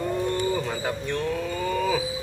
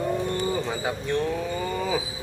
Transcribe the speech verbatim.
Uh, mantap nyu.